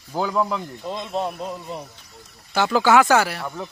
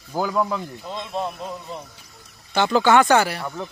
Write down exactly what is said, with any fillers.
बोल बम बम जी। बोल बम बोल बम। तो आप लोग कहाँ से आ रहे हैं? आप लोग